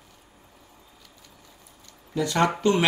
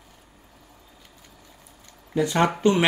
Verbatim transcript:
Dan satu